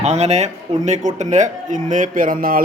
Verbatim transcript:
അങ്ങനെ ഉണ്ണിക്കുട്ടൻ്റെ ഇന്ന് പിറന്നാൾ